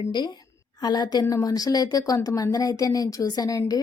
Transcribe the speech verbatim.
అండి. అలా తిన్న మనుషులైతే కొంతమందిని అయితే నేను చూశానండి.